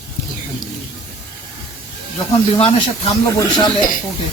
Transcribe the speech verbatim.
যখন বিমান এসে থামলো বরিশাল এয়ারপোর্টে,